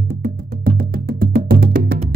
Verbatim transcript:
(no speech)